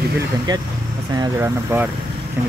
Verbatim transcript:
Di Philippines kat, pasanya jalan nebar.